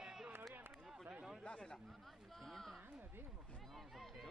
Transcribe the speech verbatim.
Dásela.